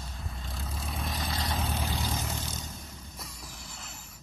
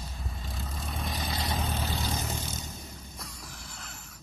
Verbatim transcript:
(no speech)